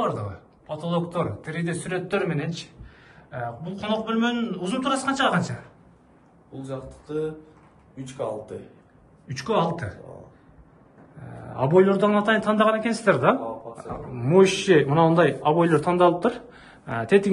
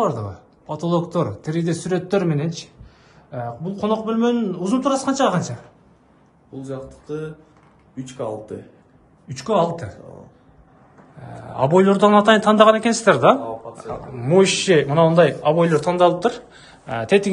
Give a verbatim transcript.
Потолоктор, три дэ сүрөттөр мененчи. Бул конок бөлмөнүн узунтурасы канчага канча? Бул жактыкты үчкө алты. үчкө алты. Абойлордон атайын тандаган экенсиздер да? Мощи, мына мындай абойлор тандалыптыр.